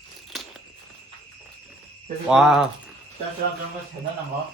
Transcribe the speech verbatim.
哇！下次让咱们菜单那么。